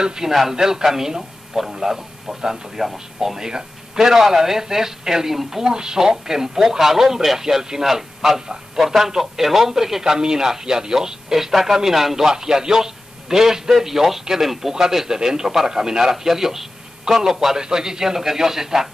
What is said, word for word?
el final del camino, por un lado, por tanto, digamos, omega, pero a la vez es el impulso que empuja al hombre hacia el final, alfa. Por tanto, el hombre que camina hacia Dios está caminando hacia Dios desde Dios, que le empuja desde dentro para caminar hacia Dios. Con lo cual estoy diciendo que Dios está